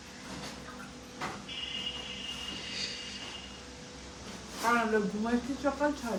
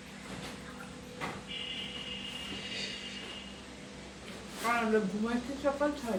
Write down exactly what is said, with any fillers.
আর ঘুমাইছি সকাল ছয়টা।